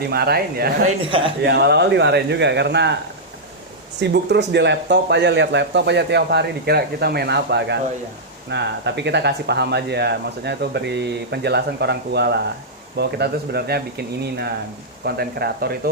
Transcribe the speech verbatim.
dimarahin ya. Dimarahin ya. Ya awal-awal dimarahin juga karena sibuk terus di laptop aja, lihat laptop aja tiap hari, dikira kita main apa kan. Oh iya. Nah, tapi kita kasih paham aja, maksudnya itu beri penjelasan ke orang tua lah bahwa kita tuh sebenarnya bikin ini, nah konten kreator itu